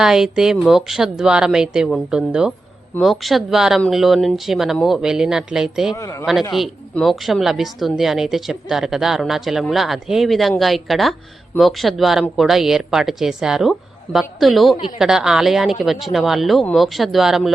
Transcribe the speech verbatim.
అయితే మోక్షద్వారం అయితే ఉంటుందో మోక్షద్వారంలో నుంచి మనము వెళ్ళినట్లయితే మనకి మోక్షం లభిస్తుంది అని అయితే చెప్తారు కదా అరుణాచలంలో. అదే విధంగా ఇక్కడ మోక్షద్వారం కూడా ఏర్పాటు చేశారు. భక్తులు ఇక్కడ ఆలయానికి వచ్చిన వాళ్ళు మోక్షద్వారంలో